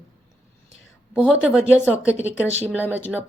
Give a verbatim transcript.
ਬਹੁਤ ਵਧੀਆ ਸੌਖੇ ਤਰੀਕੇ ਨਾਲ ਸ਼ਿਮਲਾ ਮਿਰਚ ਨੂੰ